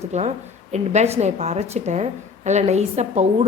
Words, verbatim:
எடுத்துக்கலாம். ரெண்டு பேட்ச் நான் இப்போ அரைச்சிட்டேன். நல்லா நைஸாக பவுடர்